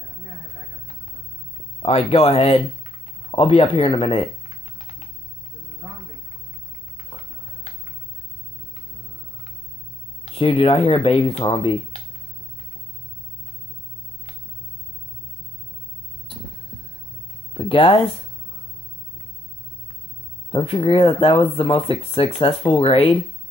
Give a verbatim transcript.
I'm gonna head back up. Alright, go ahead. I'll be up here in a minute. There's a zombie. Shoot, dude, I hear a baby zombie. But guys, don't you agree that that was the most successful raid?